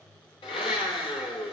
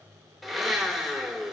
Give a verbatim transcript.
(no speech)